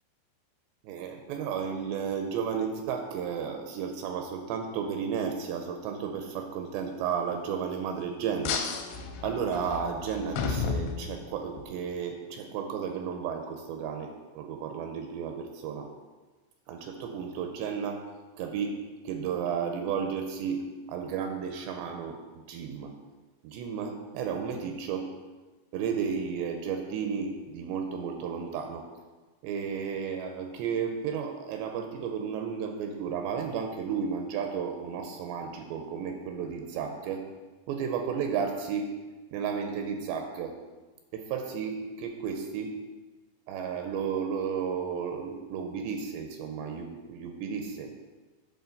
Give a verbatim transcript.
Eh, però il giovane Zitak si alzava soltanto per inerzia, soltanto per far contenta la giovane madre Jenna. Allora Jenna disse c'è qua- che c'è qualcosa che non va in questo cane, proprio parlando in prima persona. A un certo punto Jenna capì che doveva rivolgersi al grande sciamano Jim. Jim era un meticcio, re dei eh, giardini di molto molto lontano, e che però era partito per una lunga avventura, ma avendo anche lui mangiato un osso magico come quello di Zack, poteva collegarsi nella mente di Zack e far sì che questi eh, lo, lo, lo ubbidisse, insomma, gli, gli ubbidisse.